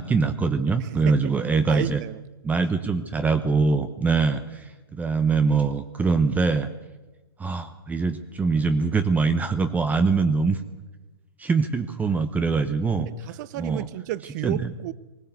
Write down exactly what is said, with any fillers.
낳긴 낳거든요. 그래가지고 애가 이제 말도 좀 잘하고, 네. 그다음에 뭐 그런데 아 이제 좀 이제 무게도 많이 나가고 안으면 너무 힘들고 막 그래가지고 다섯 살이면 어 진짜 쉽지 않네요. 귀엽고